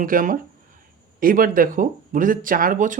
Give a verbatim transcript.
অঙ্কে আমার। এইবার দেখো বলেছে চার বছর